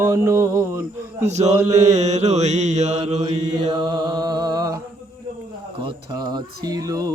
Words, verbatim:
অনল জলে রইয়া রইয়া কথা ছিল